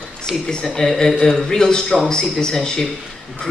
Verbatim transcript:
citizen, a, a, a real strong citizenship